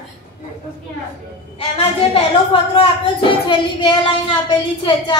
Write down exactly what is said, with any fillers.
એમાં જે પહેલો ફકરો આપ્યો છે છેલ્લી બે લાઈન આપેલી છે